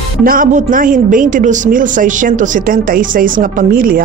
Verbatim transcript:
Naabot na hin twenty-dos mil seiscientos setenta y seis nga pamilya